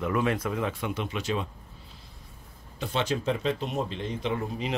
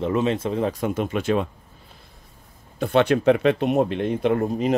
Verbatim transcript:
de lume să vedem dacă se întâmplă ceva. Facem perpetuum mobile, intră lumină